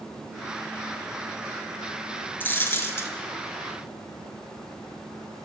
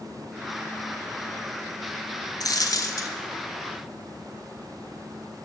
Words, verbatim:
(no speech)